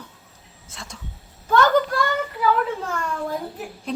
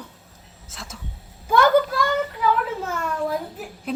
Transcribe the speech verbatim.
Satu. Pogo pogo crowd ma வந்து